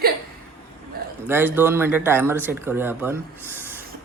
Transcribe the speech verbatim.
Guys दोन मिनिटं timer set करूया आपण.